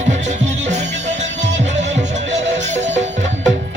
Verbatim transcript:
(no speech)